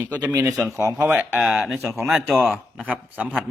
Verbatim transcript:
ก็จะมีในส่วนของเพราะว่าในส่วนของหน้าจอนะครับสัมผัส